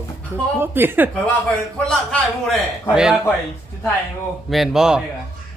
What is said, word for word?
คอยว่าคอยคนละค่ายมูเลยคอยว่าคอยชุดไทยมูเมนบ่